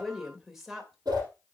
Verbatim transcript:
William, who sat